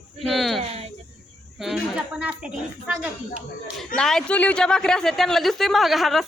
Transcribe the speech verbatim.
चुलीवच्या पण असते ते सांगा की नाही चुलीवच्या भाकरी असते त्यांना दिसतोय महाग हा रस्सा